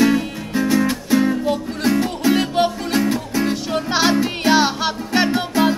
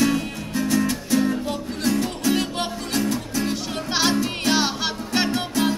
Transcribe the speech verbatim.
বকুল ফুল বকুল ফুল সোনা দিয়া হাত কেন